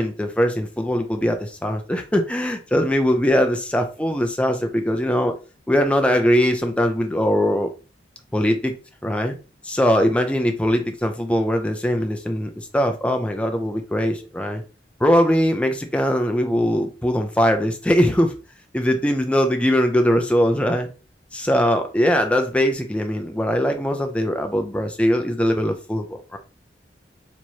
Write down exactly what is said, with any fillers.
The first in football, it will be a disaster. Trust me, it will be a, a full disaster because, you know, we are not agree sometimes with our politics, right? So imagine if politics and football were the same and the same stuff. Oh my God, that will be crazy, right? Probably Mexican, we will put on fire the stadium if the team is not giving good results, right? So yeah, that's basically, I mean, what I like most of the about Brazil is the level of football, right?